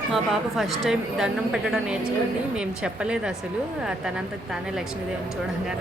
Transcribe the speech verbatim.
మా పాప first time దండం పెట్టడం నేర్చుకుంది. మేము చెప్పలేదు అసలు, తనంతకు తానే లక్ష్మీదేవిని చూడంగానే